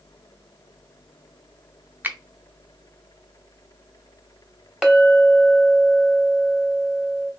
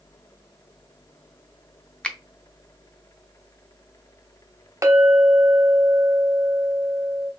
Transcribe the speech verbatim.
(no speech)